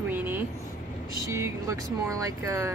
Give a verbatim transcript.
weenie. She looks more like a